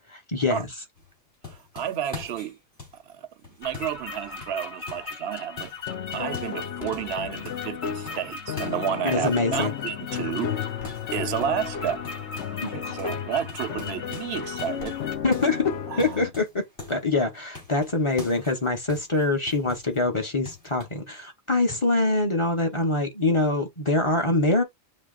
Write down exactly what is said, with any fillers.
Yes. I've actually, uh, my girlfriend hasn't traveled as much as I have, but I've been to forty-nine of the fifty states, and the one I have not been to is Alaska. So that trip would make me excited. But yeah, that's amazing, because my sister, she wants to go, but she's talking Iceland and all that. I'm like, you know, there are Americans